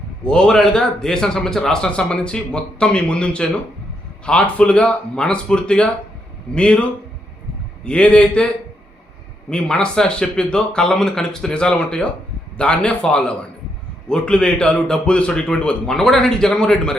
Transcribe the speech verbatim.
ఓవరాల్గా దేశం సంబంధించి రాష్ట్రానికి సంబంధించి మొత్తం మీ ముందుంచాను. హార్ట్ఫుల్గా మనస్ఫూర్తిగా మీరు ఏదైతే మీ మనస్సాక్షి చెప్పిద్దో కళ్ళ ముందు కనిపిస్తూ నిజాలు ఉంటాయో దాన్నే ఫాలో అవ్వండి. ఓట్లు వేయటాలు డబ్బులు ఇటువంటి మొన్న కూడా అంటే జగన్మోహన్ రెడ్డి మరి